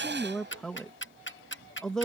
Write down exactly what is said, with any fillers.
Lore poet. Although